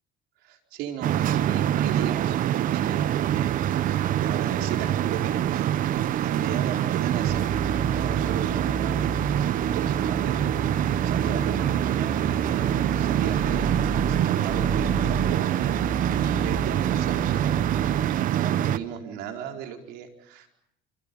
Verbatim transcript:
Sí, no, ni, ni digas, este, agradecida con lo que el día de mañana hacemos, ¿no? Nosotros normalmente utilizamos salir a las orillas, salir a escapar de nuestros amigos, eh, y no hacemos, no, no vivimos nada de lo que